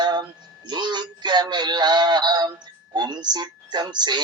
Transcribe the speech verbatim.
ஏக்கமெல்லாம் உன் சித்தம் செய்